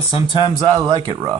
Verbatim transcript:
Sometimes I like it rough.